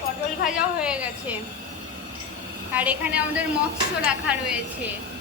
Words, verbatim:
পটল ভাজাও হয়ে গেছে আর এখানে আমাদের মৎস্য রাখা রয়েছে।